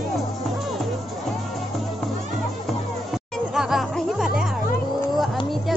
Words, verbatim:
আহিফালে আৰু আমি এতিয়া